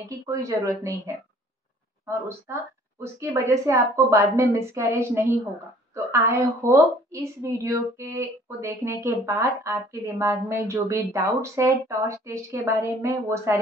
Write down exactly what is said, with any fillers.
की कोई ज़रूरत नहीं है और उसका उसकी वजह से आपको बाद में मिसकैरेज नहीं होगा। तो आई होप इस वीडियो के को देखने के बाद आपके दिमाग में जो भी डाउट्स है टॉर्च टेस्ट के बारे में वो सारे